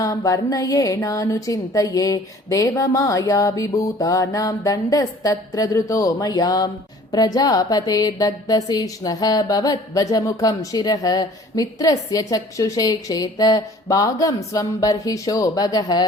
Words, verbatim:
वर्णये नानुचिन्तये देवमायाभिभूतानां दण्डस्तत्र धृतो ma'am प्रजापते दग्धशिष्णः भवद्वजमुखं शिरः मित्रस्य चक्षुषे क्षेत भागं स्वं बर्हिषो भगः